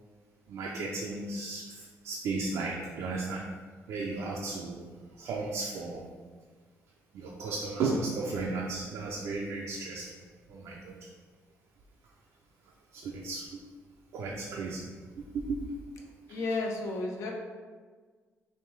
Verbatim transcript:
marketing s- space, like, you understand, where you have to hunt for your customers and stuff like that. That's very, very stressful. Oh my god. So it's quite crazy. Yeah, so it's very